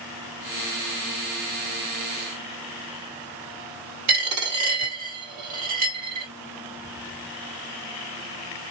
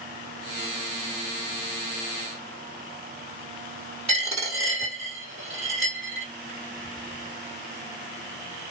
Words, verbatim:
(no speech)